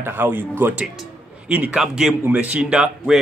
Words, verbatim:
how you got it. In cup game umeshinda we